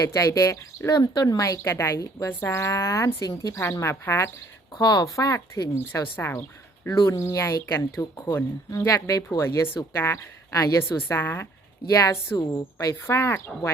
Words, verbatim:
ใจแดเริ่มต้นใหม่กระไดว่าซานสิ่งที่ผ่านมาพาดขอฝากถึงสาวๆรุ่นใหญ่กันทุกคนอยากได้ผัวยาสุกาอ่ายาสุสายาสูไปฝากไว้